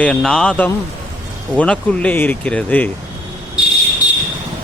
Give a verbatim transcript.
நாதம் உனக்குள்ளே இருக்கிறது.